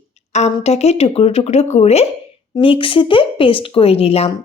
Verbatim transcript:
আমটাকে টুকরো টুকরো করে মিক্সিতে পেস্ট করে নিলাম।